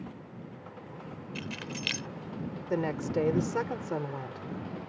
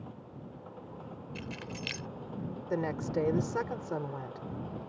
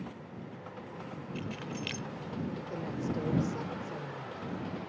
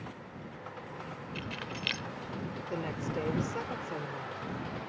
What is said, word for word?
The next day the second son went.